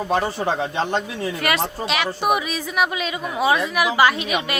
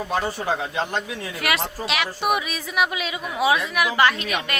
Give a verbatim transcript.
বারোশো টাকা, যার লাগবে নিয়ে নেবেন মাত্র বারোশো টাকা। এত রিজনেবল এরকম অরিজিনাল বাহিরের ব্যাগ